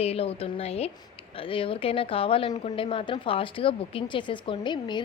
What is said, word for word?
Sale అవుతున్నాయి. ఎవరికైనా కావాలనుకుంటే మాత్రం ఫాస్ట్‌గా బుకింగ్ చేసేసుకోండి. మీరు